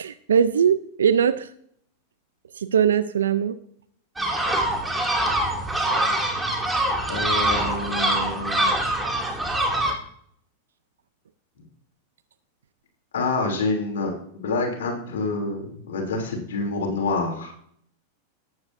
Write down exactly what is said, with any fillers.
Vas-y, une autre, si tu en as sous la main. Ah, j'ai une blague un peu, on va dire, c'est de l'humour noir.